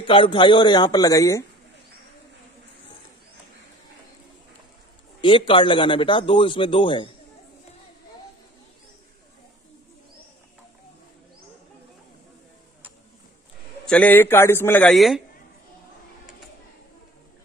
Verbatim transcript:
Card उठाइए और यहां पर लगाइए। एक कार्ड लगाना बेटा, दो इसमें दो है। चलिए एक कार्ड इसमें लगाइए।